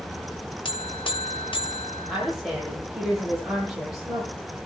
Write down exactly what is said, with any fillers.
I was standing, Peters in his armchair, smoking.